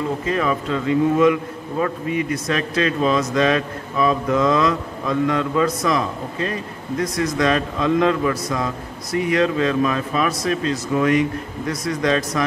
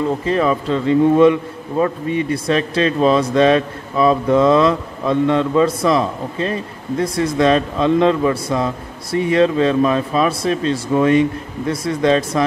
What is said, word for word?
Okay, after removal, what we dissected was that of the ulnar bursa. Okay, this is that ulnar bursa. See here where my forceps is going. This is that sign.